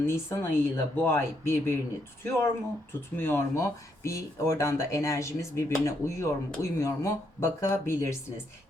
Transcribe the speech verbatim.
Nisan ayıyla bu ay birbirini tutuyor mu, tutmuyor mu? Bir oradan da enerjimiz birbirine uyuyor mu, uymuyor mu bakabilirsiniz.